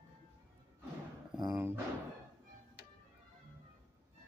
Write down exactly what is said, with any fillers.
Um,